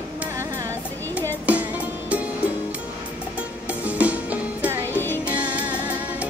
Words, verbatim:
เสียใจใจง่าย